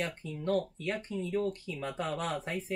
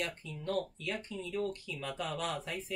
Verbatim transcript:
医薬品の医薬品医療機器または再生